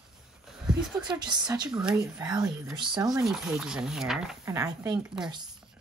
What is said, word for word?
These books are just such a great value. There's so many pages in here, and I think there's